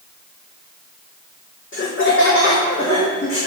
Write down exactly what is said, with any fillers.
(no speech)